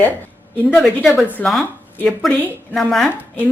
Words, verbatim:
இந்த வெஜிடபிள்ஸ்லாம் எப்படி நம்ம